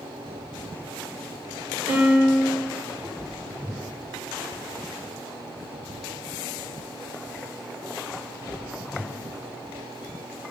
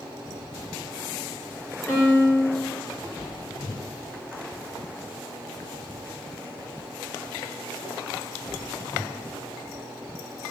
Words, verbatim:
(no speech)